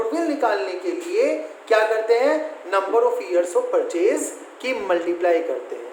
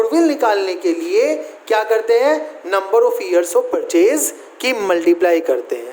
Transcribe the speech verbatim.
Goodwill निकालने के लिए क्या करते हैं, number of years of purchase की मल्टीप्लाई करते हैं।